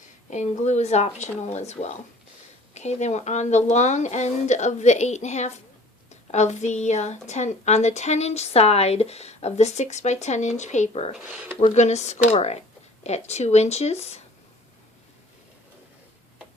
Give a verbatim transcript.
And glue is optional as well. Okay, then we're on the long end of the eight and a half of the uh, ten on the ten inch side of the six by ten inch paper. We're going to score it at two inches,